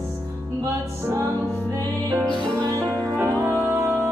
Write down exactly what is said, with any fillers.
but something went